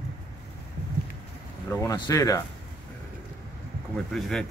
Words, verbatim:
Allora, buonasera, come Presidente